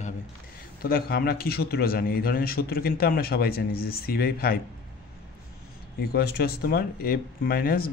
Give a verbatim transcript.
হবে। তো দেখো আমরা কি সূত্র জানি, এই ধরনের সূত্র কিন্তু আমরা সবাই জানি যে C by five equals to আছে তোমার এফ মাইনাস